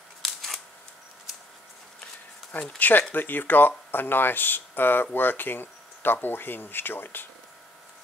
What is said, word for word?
And check that you've got a nice uh, working double hinge joint.